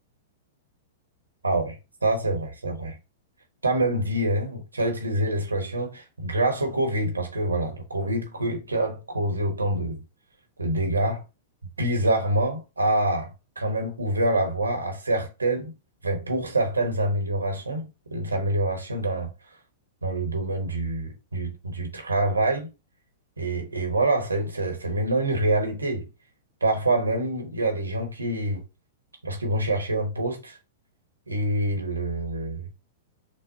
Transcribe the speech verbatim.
Ah ouais, ça c'est vrai, c'est vrai. Tu as même dit, hein, tu as utilisé l'expression grâce au Covid, parce que voilà, le Covid que- qui a causé autant de, de dégâts, bizarrement, a quand même ouvert la voie à certaines, enfin, pour certaines améliorations, des améliorations dans, dans le domaine du, du, du travail. Et, et voilà, c'est c'est- c'est maintenant une réalité. Parfois même, il y a des gens qui, lorsqu'ils vont chercher un poste, et